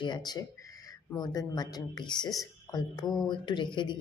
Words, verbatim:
আছে, more than mutton pieces। অল্প একটু রেখে দিয়ে